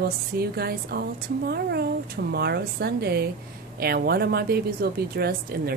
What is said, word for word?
We'll see you guys all tomorrow. Tomorrow is Sunday, and one of my babies will be dressed in their